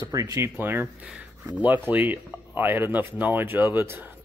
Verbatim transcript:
It's a pretty cheap planer. Luckily, I had enough knowledge of it